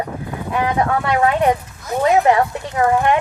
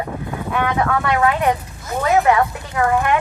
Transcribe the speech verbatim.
And on my right is Blair Bell sticking her head